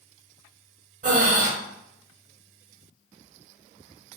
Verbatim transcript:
(no speech)